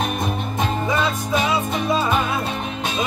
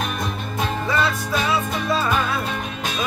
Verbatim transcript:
like stars collide.